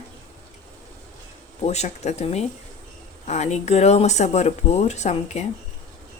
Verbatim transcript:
पळोवंक शकता तुमी. आनी गरम आसा भरपूर सामकें.